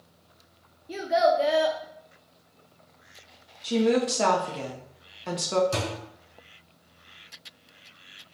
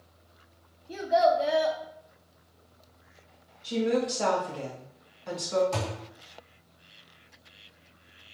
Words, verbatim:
You go, girl. She moved south again and spoke.